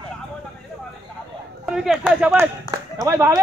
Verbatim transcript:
wicket चल शाबाश शाबाश भावे